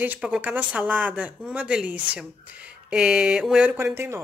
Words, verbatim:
Gente, para colocar na salada, uma delícia. É um euro e quarenta e nove.